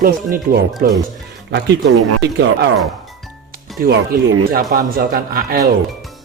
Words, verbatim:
plus ini dua plus. Lagi golongan tiga L diwakili oleh siapa? Misalkan A L